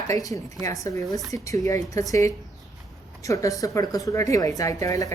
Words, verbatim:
टाकायची नाही. हे असं व्यवस्थित ठेवूया. इथंच हे छोटंसं फडकं सुद्धा ठेवायचं आहे त्यावेळेला